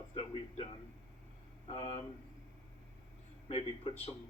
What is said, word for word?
that we've done. Um, maybe put some